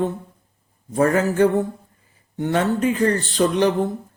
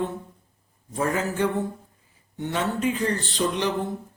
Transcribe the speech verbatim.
வழங்கவும் நன்றிகள் சொல்லவும்